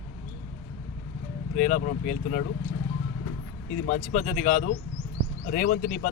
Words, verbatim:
ప్రేలాపనం పేలుతున్నాడు. ఇది మంచి పద్ధతి కాదు. రేవంత్ నీ